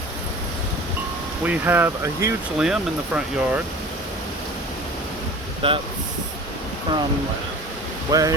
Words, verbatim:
We have a huge limb in the front yard. That's from way